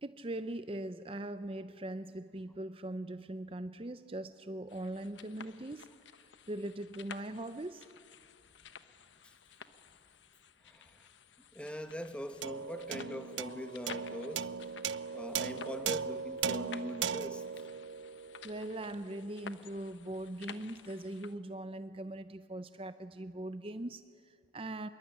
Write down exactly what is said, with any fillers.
It really is. I have made friends with people from different countries just through online communities related to my hobbies. Uh, that's awesome. What kind of hobbies are those? Uh, I'm always looking for new interests. Well, I'm really into board games. There's a huge online community for strategy board games, and